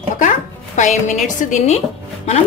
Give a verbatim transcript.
ఒక five minutes దీన్ని మనం